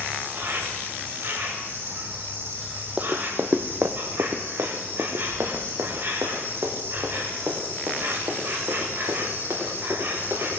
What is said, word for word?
(no speech)